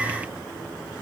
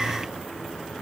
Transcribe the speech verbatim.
(no speech)